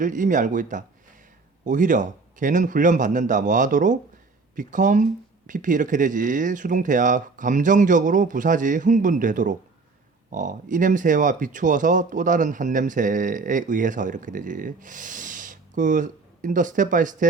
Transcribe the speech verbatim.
이미 알고 있다. 오히려 걔는 훈련받는다. 뭐 하도록? become pp 이렇게 되지. 수동태야. 감정적으로 부사지 흥분되도록. 어, 이 냄새와 비추어서 또 다른 한 냄새에 의해서 이렇게 되지. 그 in the step by step